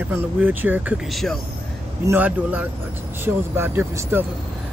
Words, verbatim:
From the Wheelchair Cooking Show. You know, I do a lot of shows about different stuff